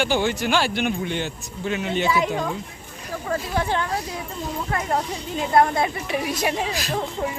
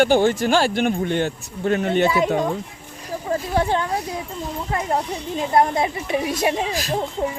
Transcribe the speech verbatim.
তো হয়েছে না, এর জন্য ভুলে যাচ্ছি ব্রেনোলিয়া খেতে হবে। তো প্রতি বছর আমরা যেহেতু মোমো খাই রথের দিন, এটা আমাদের একটা ট্রেডিশনের